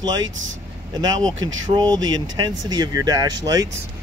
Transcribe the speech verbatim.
lights, and that will control the intensity of your dash lights.